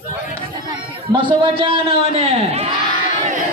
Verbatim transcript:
म्हसोबाच्या नावाने